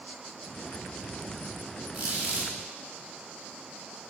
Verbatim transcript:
(no speech)